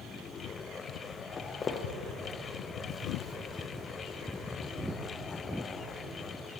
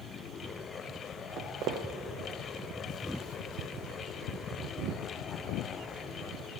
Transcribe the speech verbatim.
(no speech)